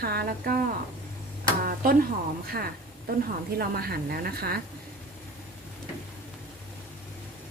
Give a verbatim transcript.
ค่ะแล้วก็ต้นหอมค่ะต้นหอมที่เรามาหั่นแล้วนะคะ